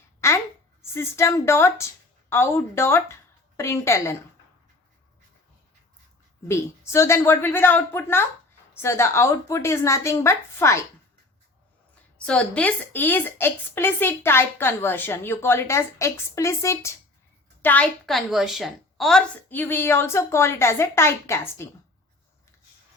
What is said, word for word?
and system dot out dot println B. So then what will be the output now? So the output is nothing but five. So this is explicit type conversion. You call it as explicit type conversion, or you will also call it as a typecasting.